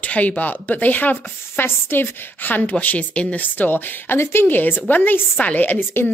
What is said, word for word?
October, but they have festive hand washes in the store. And the thing is, when they sell it and it's in